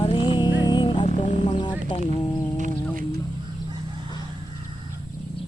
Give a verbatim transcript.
rin atong mga tanom.